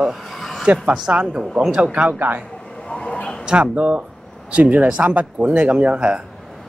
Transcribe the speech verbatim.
即係佛山同廣州交界，差唔多，算唔算係三不管咧？咁樣係啊。